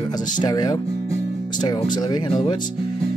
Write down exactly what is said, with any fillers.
as a stereo, stereo auxiliary in other words.